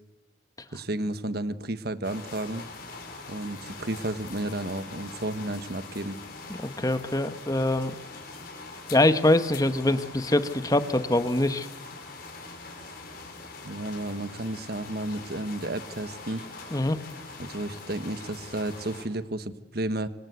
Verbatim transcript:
Deswegen muss man dann eine Briefwahl beantragen und die Briefwahl wird man ja dann auch im Vorhinein schon abgeben. Okay, okay. Ähm, ja, ich weiß nicht, also wenn es bis jetzt geklappt hat, warum nicht? Ja, aber man kann es ja auch mal mit ähm, der App testen. Mhm. Also ich denke nicht, dass es da jetzt so viele große Probleme